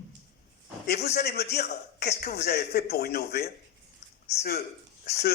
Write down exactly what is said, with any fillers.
Et vous allez me dire, qu'est-ce que vous avez fait pour innover ce, ce